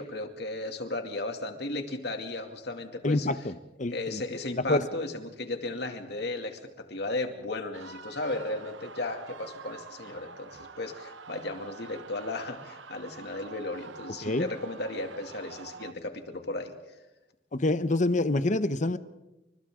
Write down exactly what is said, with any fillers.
creo que sobraría bastante y le quitaría justamente El pues impacto, el, ese, el- ese la fuerza. impacto, ese mood que ya tiene la gente de la expectativa de, bueno, necesito saber realmente ya qué pasó con este señor, entonces pues vayámonos directo a la, a la escena del velorio, entonces Ok. sí te recomendaría empezar ese siguiente capítulo por ahí. Ok, entonces mira, imagínate que están